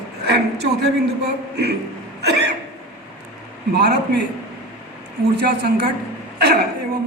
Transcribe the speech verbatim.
चौथे बिंदु पर भारत में ऊर्जा संकट एवं